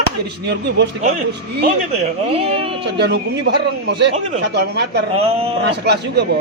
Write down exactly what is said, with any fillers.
jadi senior gue bos di kampus. Oh, iya. Oh gitu ya? Oh. Sarjana hukumnya bareng, maksudnya oh, gitu? Satu alma mater. Oh. Pernah sekelas juga bos.